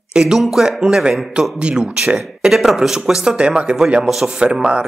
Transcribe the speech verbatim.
è dunque un evento di luce ed è proprio su questo tema che vogliamo soffermarci